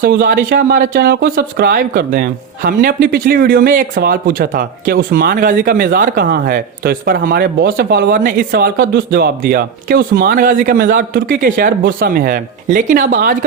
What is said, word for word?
तो गुजारिश है हमारे चैनल को सब्सक्राइब कर दें। हमने अपनी पिछली वीडियो में एक सवाल पूछा था कि उस्मान गाजी का मज़ार कहाँ है, तो इस पर हमारे बहुत से फॉलोअर ने इस सवाल का दुरुस्त जवाब दिया कि उस्मान गाजी का मज़ार तुर्की के शहर बुर्सा में है। लेकिन अब आज